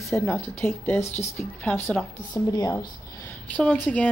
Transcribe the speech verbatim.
said not to take this, just to pass it off to somebody else. So once again,